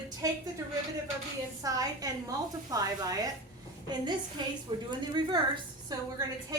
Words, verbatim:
Take the derivative of the inside and multiply by it. In this case, we're doing the reverse, so we're going to take